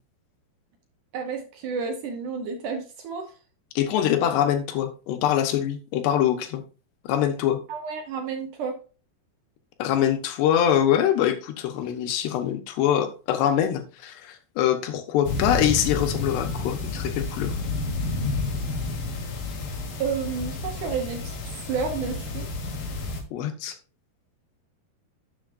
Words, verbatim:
Ah parce que, heu, c'est le nom de l'établissement? Et pourquoi on dirait pas ramène-toi? On parle à celui, on parle au client. Ramène-toi. Ah ouais, ramène-toi. Ramène-toi, heu, ouais, bah écoute, ramène ici, ramène-toi, ramène. Heu, pourquoi pas? Et il s il ressemblerait à quoi? Il serait quelle couleur? Hem, je pense qu'il y aurait des petites fleurs dessus. What?